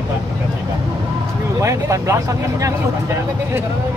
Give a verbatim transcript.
Lumayan depan belakang ini nyangkut.